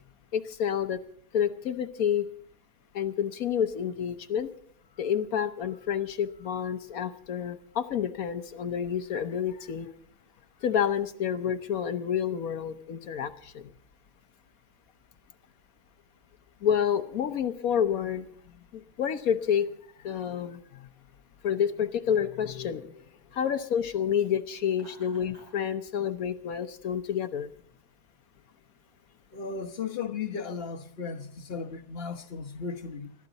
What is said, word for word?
excel that connectivity and continuous engagement, the impact on friendship bonds after often depends on their user ability to balance their virtual and real world interaction. Well, moving forward, what is your take uh, for this particular question? How does social media change the way friends celebrate milestone together? Uh, social media allows friends to celebrate milestones virtually,